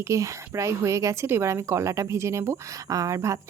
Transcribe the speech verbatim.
এদিকে প্রায় হয়ে গেছে, তো এবার আমি কলাটা ভেজে নেব আর ভাতটা